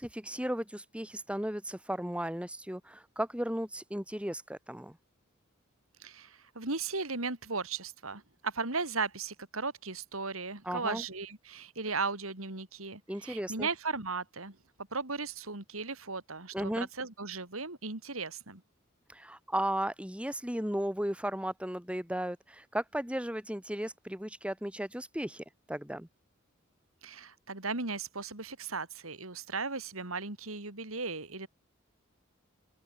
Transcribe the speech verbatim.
ты фиксировать успехи становится формальностью? Как вернуть интерес к этому? Внеси элемент творчества. Оформляй записи, как короткие истории, Ага, коллажи или аудиодневники. интересно. Меняй форматы. Попробуй рисунки или фото, чтобы Мгм. процесс был живым и интересным. А если и новые форматы надоедают, как поддерживать интерес к привычке отмечать успехи тогда? Тогда меняй способы фиксации и устраивай себе маленькие юбилеи или